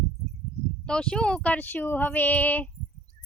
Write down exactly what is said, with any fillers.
તો શું કરશું હવે?